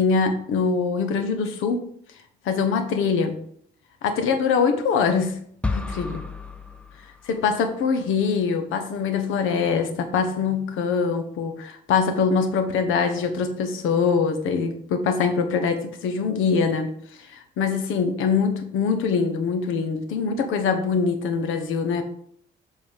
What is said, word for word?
Vinha no Rio Grande do Sul fazer uma trilha. A trilha dura oito horas. A trilha. Você passa por rio, passa no meio da floresta, passa num campo, passa por umas propriedades de outras pessoas. Daí, por passar em propriedade, você precisa de um guia, né? Mas assim, é muito, muito lindo, muito lindo. Tem muita coisa bonita no Brasil, né?